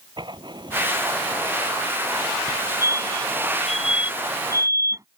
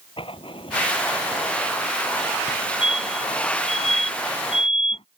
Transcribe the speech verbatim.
(no speech)